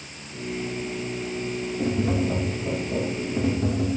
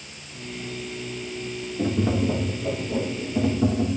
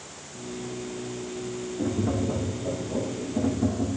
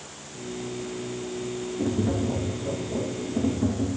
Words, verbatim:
(no speech)